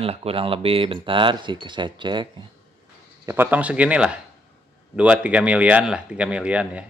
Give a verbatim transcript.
lah kurang lebih. Bentar sih saya cek ya, potong segini lah dua tiga milian lah, tiga milian ya.